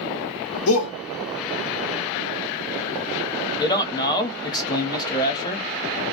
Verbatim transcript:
Oh. You don't know? Exclaimed Mister Asher.